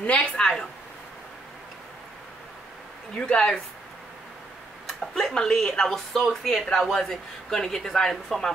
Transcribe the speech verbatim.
Next item. You guys, I flipped my lid and I was so scared that I wasn't going to get this item before my